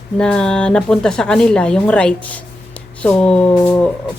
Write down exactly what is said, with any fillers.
na napunta sa kanila, yung rights. So,